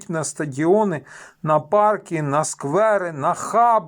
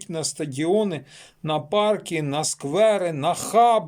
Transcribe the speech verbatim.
на стадіони, на парки, на сквери, на хаби.